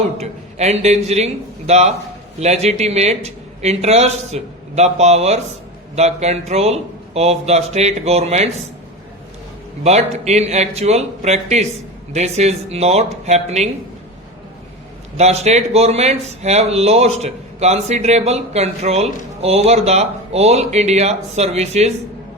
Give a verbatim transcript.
endangering the legitimate interests, the powers, the control of the state governments, but in actual practice this is not happening. The state governments have lost considerable control over the All India services